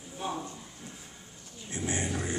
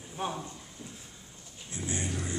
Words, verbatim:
Amen.